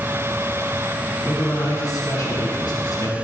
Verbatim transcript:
Organized special interest instead.